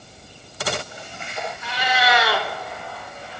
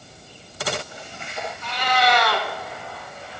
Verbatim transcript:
(no speech)